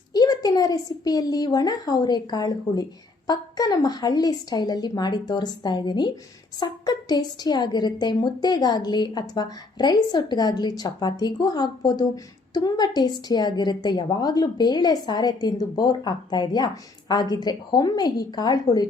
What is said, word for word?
ಇವತ್ತಿನ ರೆಸಿಪಿಯಲ್ಲಿ ಒಣ ಅವರೆಕಾಳು ಹುಳಿ ಪಕ್ಕ ನಮ್ಮ ಹಳ್ಳಿ ಸ್ಟೈಲಲ್ಲಿ ಮಾಡಿ ತೋರಿಸ್ತಾ ಇದ್ದೀನಿ. ಸಖತ್ ಟೇಸ್ಟಿಯಾಗಿರುತ್ತೆ. ಮುದ್ದೆಗಾಗಲಿ ಅಥವಾ ರೈಸ್ ಒಟ್ಟಿಗಾಗಲಿ ಚಪಾತಿಗೂ ಹಾಕ್ಬೋದು. ತುಂಬ ಟೇಸ್ಟಿಯಾಗಿರುತ್ತೆ. ಯಾವಾಗಲೂ ಬೇಳೆ ಸಾರೆ ತಿಂದು ಬೋರ್ ಆಗ್ತಾ ಇದೆಯಾ? ಹಾಗಿದ್ರೆ ಒಮ್ಮೆ ಈ ಕಾಳು ಹುಳಿ